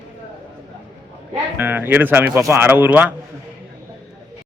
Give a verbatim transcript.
எடு சாமி பார்ப்போம். அறுபது ரூபா